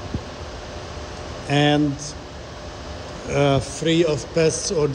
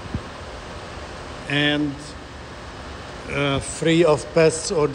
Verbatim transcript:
and uh, free of pests or